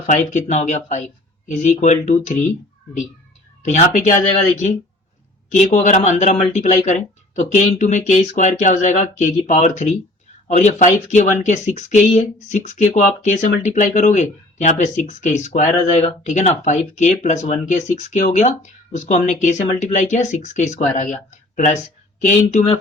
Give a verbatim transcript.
Five कितना हो गया, five is equal to three D. तो यहाँ पे क्या आ जाएगा, देखिए के को अगर हम अंदर मल्टीप्लाई करें तो के इंटू में के स्क्वायर क्या हो जाएगा, के की पावर थ्री, और ये फाइव के वन के सिक्स के ही है, सिक्स के को आप के से मल्टीप्लाई करोगे तो यहाँ पे सिक्स के स्क्वायर आ जाएगा, ठीक है ना। फाइव के प्लस वन के सिक्स के हो गया, उसको हमने के से मल्टीप्लाई किया, सिक्स के स्क्वायर आ गया, प्लस के इंटू में